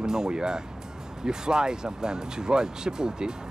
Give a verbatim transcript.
Know where you're at. You fly sometimes to voile, tu sais pas où t'es.